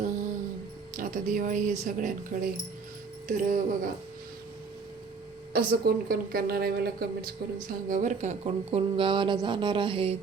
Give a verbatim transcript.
आता दिवाळी आहे सगळ्यांकडे, तर बघा असं कोण कोण करणार आहे मला कमेंट्स करून सांगा बरं का. कोण कोण गावाला जाणार आहेत,